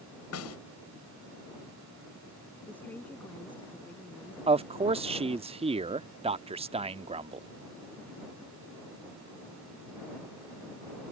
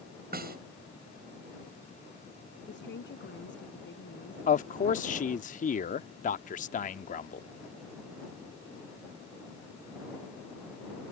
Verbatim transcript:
Of course she's here, Doctor Stein grumbled.